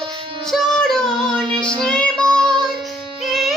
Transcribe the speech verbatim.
চরণ সেবা